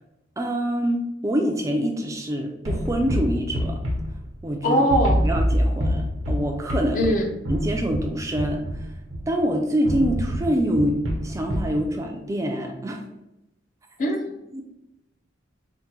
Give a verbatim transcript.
嗯，我以前一直是不婚主义者，我觉得不哦，要结婚，我可能嗯能接受独身。但我最近突然有想法有转变，嗯，